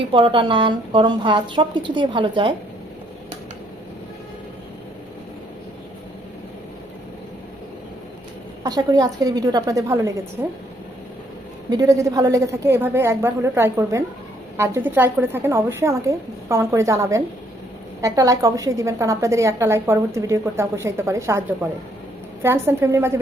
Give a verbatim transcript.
পরোটা, নান, গরম ভাত সব কিছু দিয়ে ভালো যায়। আশা করি আজকের এই ভিডিওটা আপনাদের ভালো লেগেছে। ভিডিওটা যদি ভালো লেগে থাকে এভাবে একবার হলেও ট্রাই করবেন, আর যদি ট্রাই করে থাকেন অবশ্যই আমাকে কমেন্ট করে জানাবেন। একটা লাইক অবশ্যই দিবেন, কারণ আপনাদের এই একটা লাইক পরবর্তী ভিডিও করতে আমাকে উৎসাহিত করে, সাহায্য করে। ফ্রেন্ডস অ্যান্ড ফ্যামিলির মাঝে